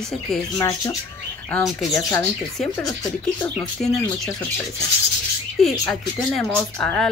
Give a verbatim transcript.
Dice que es macho, aunque ya saben que siempre los periquitos nos tienen muchas sorpresas. Y aquí tenemos a